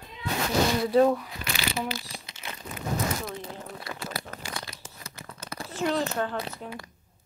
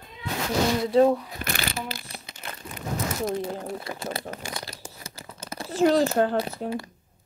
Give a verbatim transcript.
in the do comments. So yeah, I'm really try hard. Just really try hard skin.